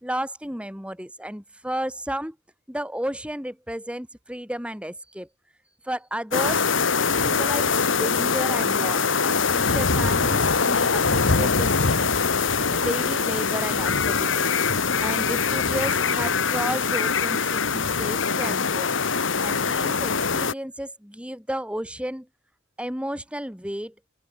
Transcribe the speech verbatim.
lasting memories. And for some, the ocean represents freedom and escape. For others, it symbolizes danger and loss. And future families may appreciate the sea, daily labor and uncertainty. And refugees have crossed oceans seeking safety and hope. And these experiences give the ocean emotional weight